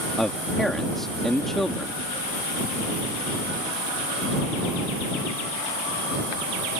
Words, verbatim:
of parents and children.